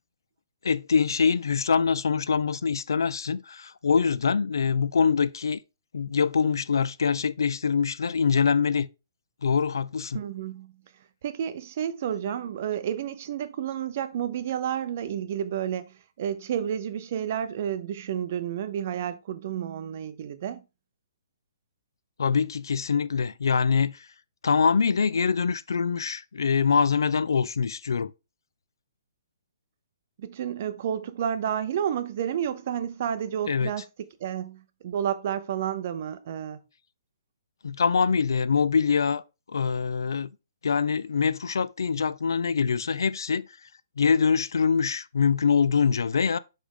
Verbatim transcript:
ettiğin şeyin hüsranla sonuçlanmasını istemezsin. O yüzden e, bu konudaki yapılmışlar, gerçekleştirilmişler incelenmeli. Doğru, Hı haklısın. hı. Peki şey soracağım, e, evin içinde kullanılacak mobilyalarla ilgili böyle e, çevreci bir şeyler e, düşündün mü? Bir hayal kurdun mu onunla ilgili de? Tabii ki, kesinlikle. Yani tamamıyla geri dönüştürülmüş e, malzemeden olsun istiyorum. Bütün e, koltuklar dahil olmak üzere mi yoksa hani sadece o Evet. plastik e, dolaplar falan da mı? E, Tamamıyla mobilya, eee, yani mefruşat deyince aklına ne geliyorsa hepsi geri dönüştürülmüş mümkün olduğunca, veya